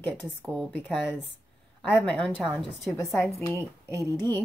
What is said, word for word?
get to school because I have my own challenges too, besides the A D D.